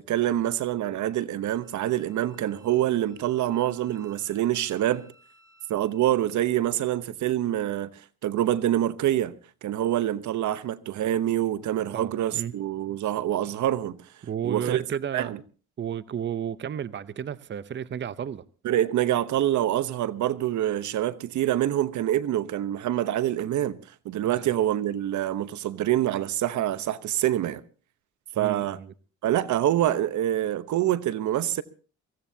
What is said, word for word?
اتكلم مثلا عن عادل إمام، فعادل إمام كان هو اللي مطلع معظم الممثلين الشباب في أدواره، زي مثلا في فيلم آه، التجربة الدنماركية كان هو اللي مطلع أحمد تهامي وتامر اه. هجرس مم. وزه- وأزهرهم، وخالد وكده. سرحان. و- وكمل بعد كده في فرقة ناجي عطا الله. فرقة ناجي عطا الله وأزهر برضو شباب كتيرة، منهم كان ابنه كان محمد عادل إمام، ودلوقتي هو من المتصدرين على الساحة، ساحة السينما يعني. ف... مم. فلا هو آه، قوة الممثل